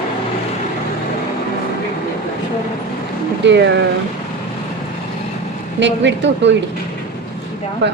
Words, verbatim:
neck ಬಿಡ್ತು two ಇಡಿ